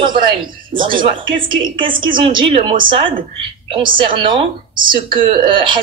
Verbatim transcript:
Excuse-moi, qu'est-ce qu'ils qu'est-ce qu'ils ont dit le Mossad concernant ce que euh,